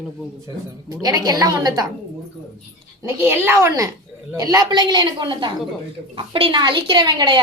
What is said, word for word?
எனக்கு எல்லாம் ஒண்ணுதான், இன்னைக்கு எல்லாம் ஒண்ணு, எல்லா பிள்ளைங்களும் எனக்கு ஒண்ணுதான். அப்படி நான் அழிக்கிறவன் கிடையாது.